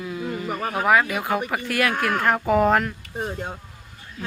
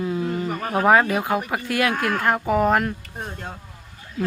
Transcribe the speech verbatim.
เพราะว่าเดี๋ยวเขาพักเที่ยงกินข้าวก่อนเออเดี๋ยว